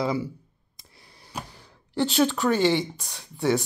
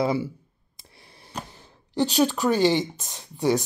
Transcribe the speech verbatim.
um, it should create this